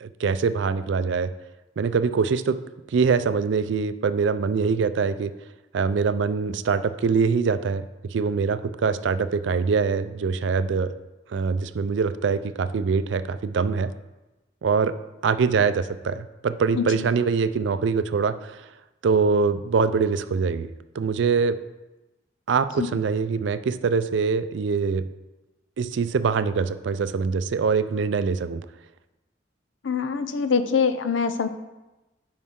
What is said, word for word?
कैसे बाहर निकला जाए? मैंने कभी कोशिश तो की है समझने की, पर मेरा मन यही कहता है कि अ, मेरा मन स्टार्टअप के लिए ही जाता है कि वो मेरा खुद का स्टार्टअप एक आइडिया है जो शायद अ, जिसमें मुझे लगता है कि काफ़ी वेट है, काफ़ी दम है और आगे जाया जा सकता है। पर बड़ी जी। परेशानी वही है कि नौकरी को छोड़ा तो बहुत बड़ी रिस्क हो जाएगी। तो मुझे आप कुछ जी। समझाइए कि मैं किस तरह से ये इस चीज़ से बाहर निकल सकता हूँ, इस असमंजस से और एक निर्णय ले सकूँ? हाँ जी, देखिए मैं सब